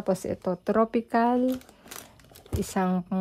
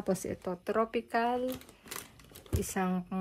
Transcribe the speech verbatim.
Tapos ito, tropical. Isang